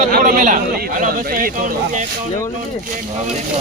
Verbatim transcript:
થોડો મેલા